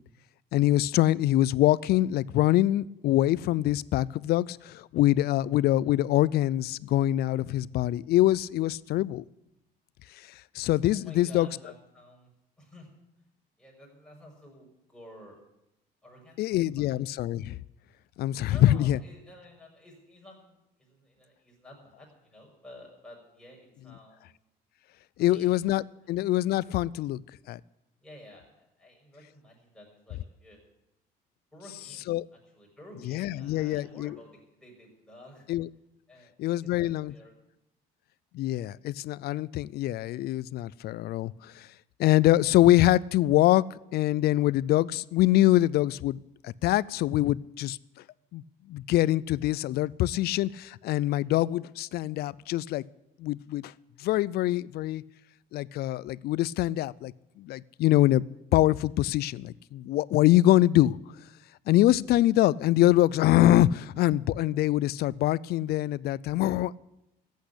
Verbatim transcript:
and he was trying. He was walking, like running away from this pack of dogs with uh, with uh, with organs going out of his body. It was it was terrible. So Oh these my these god, dogs, that sounds. Yeah, that, that sounds so gore. Organs? i i- What? yeah, I'm sorry, I'm sorry, No, but no, yeah, it, no, no, no, no, it's it's not it's, n- it's not bad, you know. But but yeah, it sounds. To it, it was me, not it was not fun to look at. yeah, yeah. I, I try to imagine that. It's like uh, poor him. So Actually, poor him. yeah, yeah, I, yeah. I'm worried It, about the the, the dog it, uh, it was very destroying long. their. Yeah, it's not. I don't think. Yeah, it, it was not fair at all. And uh, so we had to walk, and then with the dogs, we knew the dogs would attack, so we would just get into this alert position, and my dog would stand up, just like with with very very very like uh like would stand up like like you know in a powerful position. Like what what are you going to do? And he was a tiny dog, and the other dogs, "Ah," and and they would start barking. Then at that time,